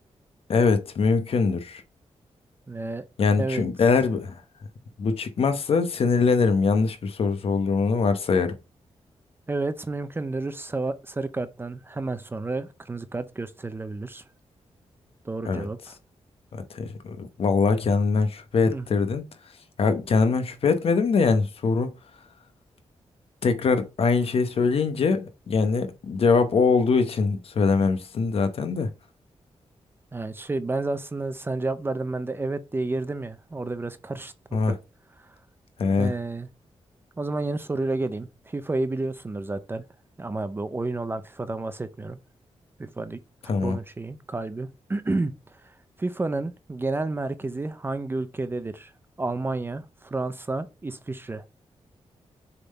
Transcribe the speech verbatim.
Evet, mümkündür. Ve Yani çünkü evet. eğer bu çıkmazsa sinirlenirim. Yanlış bir sorusu olduğunu varsayarım. Evet mümkündür. Sava- sarı karttan hemen sonra kırmızı kart gösterilebilir. Doğru cevap. Evet. Ateş. Vallahi kendimden şüphe Hı. ettirdin. Ya kendimden şüphe etmedim de yani soru tekrar aynı şeyi söyleyince yani cevap o olduğu için söylememişsin zaten de. Yani şey ben de aslında sen cevap verdin ben de evet diye girdim ya. Orada biraz karışıklık. Ha, e, Ee, O zaman yeni soruyla geleyim. FIFA'yı biliyorsundur zaten. Ama bu oyun olan FIFA'dan bahsetmiyorum. FIFA değil, futbolun tamam. şeyi, kalbi. FIFA'nın genel merkezi hangi ülkededir? Almanya, Fransa, İsviçre.